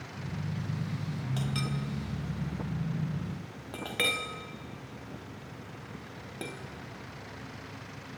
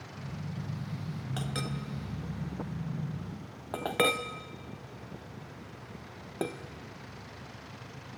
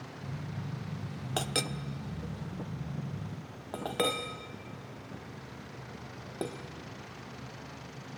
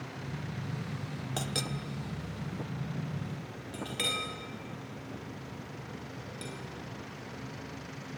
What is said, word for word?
(no speech)